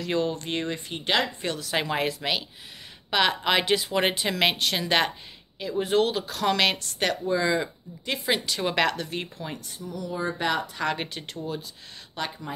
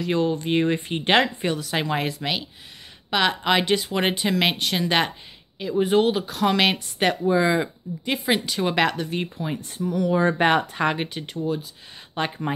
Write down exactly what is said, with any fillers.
your view if you don't feel the same way as me. But I just wanted to mention that it was all the comments that were different to about the viewpoints, more about targeted towards like my